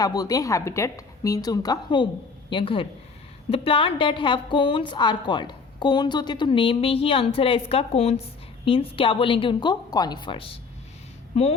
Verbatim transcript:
क्या बोलते हैं, हैबिटेट मीन्स उनका होम या घर। The plant that have cones are called, cons होते तो नेम में ही आंसर है इसका, कोन्स मीन्स क्या बोलेंगे उनको, कॉनिफर्स।